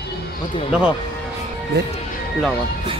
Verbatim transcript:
어때요? 너. 네? 일로 와봐.